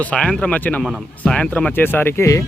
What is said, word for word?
సాయంత్రం వచ్చినాం మనం. సాయంత్రం వచ్చేసరికి